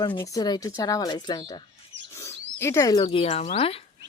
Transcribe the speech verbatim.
mixer একটু চারা বালাইছিলাম, এটা এটা এলো গিয়ে আমার